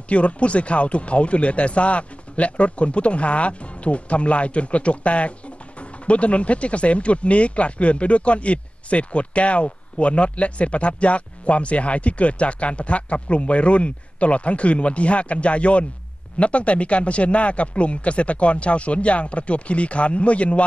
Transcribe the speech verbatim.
ที่รถผู้สื่อข่าวถูกเผาจนเหลือแต่ซากและรถขนผู้ต้องหาถูกทำลายจนกระจกแตกบนถนนเพชรเกษมจุดนี้กลาดเกลื่อนไปด้วยก้อนอิฐเศษขวดแก้วหัวน็อตและเศษประทัดยักษ์ความเสียหายที่เกิดจากการปะทะกับกลุ่มวัยรุ่นตลอดทั้งคืนวันที่ห้ากันยายนนับตั้งแต่มีการเผชิญหน้ากับกลุ่มเกษตรกรชาวสวนยางประจวบคีรีขันธ์เมื่อเย็นวาน